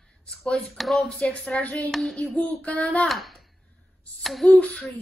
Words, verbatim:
Сквозь гром всех сражений и гул канонад. Слушай,